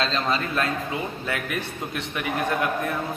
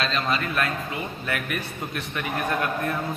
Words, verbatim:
आज हमारी line floor leg race तो किस तरीके से करते हैं हम